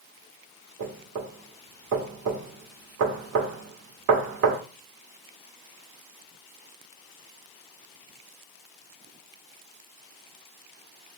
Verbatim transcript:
(no speech)